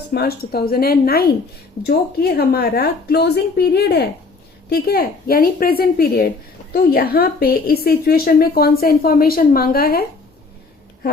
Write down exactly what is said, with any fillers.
March two thousand nine, जो कि हमारा क्लोजिंग पीरियड है, ठीक है, यानी प्रेजेंट पीरियड। तो यहाँ पे इस सिचुएशन में कौन सा इंफॉर्मेशन मांगा है,